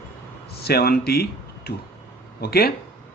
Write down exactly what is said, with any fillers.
seventy-two. Okay.